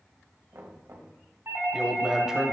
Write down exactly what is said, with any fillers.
The old man turned